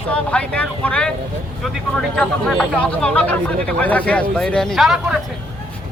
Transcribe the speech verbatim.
ভাইদের উপরে যদি কোনো নির্যাতন হয়ে থাকে অথবা ওনাদের উপরে যদি হয়ে থাকে যারা করেছে